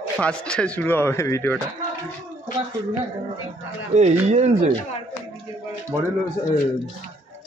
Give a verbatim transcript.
ফার্স্টে শুরু হবে ভিডিওটা। এই ইয়েন যে বড়